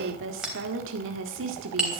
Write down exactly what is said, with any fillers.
but Scarlatina has ceased to be the